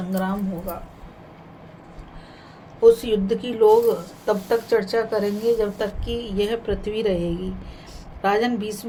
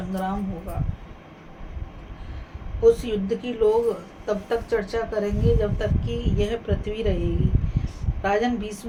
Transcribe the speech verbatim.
संग्राम होगा। उस युद्ध की लोग तब तक चर्चा करेंगे जब तक कि यह पृथ्वी रहेगी। राजन भीष्म